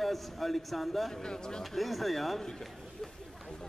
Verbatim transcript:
Alexander, links der Jan.